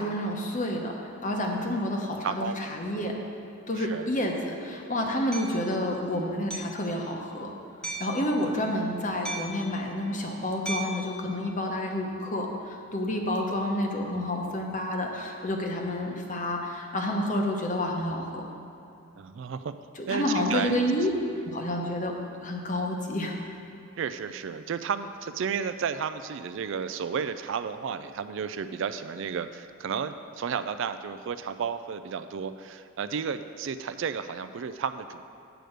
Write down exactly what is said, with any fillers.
是那种碎的，把咱们中国的好茶都是茶叶，都是叶子，哇，他们就觉得我们的那个茶特别好喝。然后因为我专门在国内买的那种小包装的，就可能一包大概是五克，独立包装那种很好分发的，我就给他们发，然后他们喝了之后觉得哇很好喝，就他们好像对这个衣服好像觉得很高级。是是是，就是他们，因为在他们自己的这个所谓的茶文化里，他们就是比较喜欢这个，可能从小到大就是喝茶包喝的比较多。呃，第一个这他这个好像不是他们的主